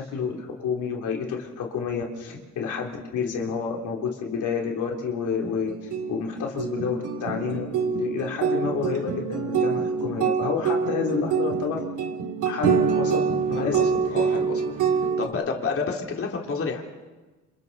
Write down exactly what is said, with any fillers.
شكله الحكومي وهيئته الحكومية إلى حد كبير زي ما هو موجود في البداية دلوقتي و- و- ومحتفظ بجودة تعليمه إلى حد ما قريبة جدا من الجامعة الحكومية، فهو حتى هذه اللحظة يعتبر حل وسط. أنا آسف. اه حل وسط. طب طب انا بس كان لفت نظري